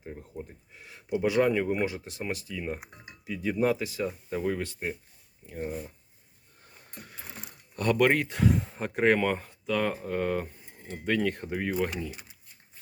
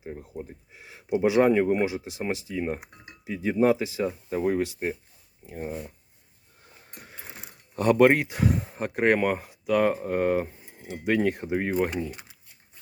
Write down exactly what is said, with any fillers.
виходить. По бажанню ви можете самостійно під'єднатися та вивести е, габарит окремо та е, денні ходові вогні.